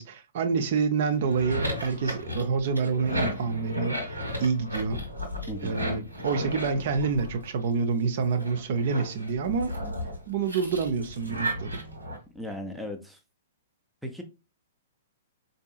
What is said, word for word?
Annesinden dolayı herkes, hocalar ona iyi puan veriyor, iyi gidiyor. Ee, oysa ki ben kendim de çok çabalıyordum insanlar bunu söylemesin diye ama bunu durduramıyorsun bir noktada. Yani evet. Peki